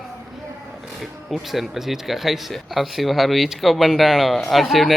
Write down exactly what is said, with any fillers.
ઉઠશે ને પછી હિંચકા ખાઈશે. આરસી હારું હિંચકો બંધાણો. આરસી